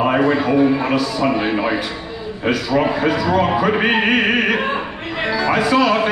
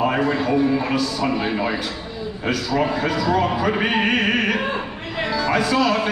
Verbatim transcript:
I went home on a Sunday night, as drunk as drunk could be. I saw